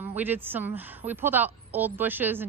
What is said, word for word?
We did some, we pulled out old bushes and